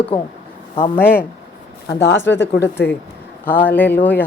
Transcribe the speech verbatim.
இருக்கும். ஆமென். அந்த ஆசீர்வாதத்தை கொடுத்து ஹல்லேலூயா.